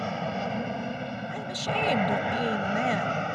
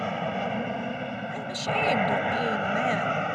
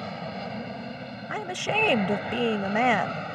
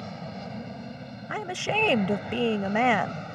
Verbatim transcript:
I am ashamed of being a man.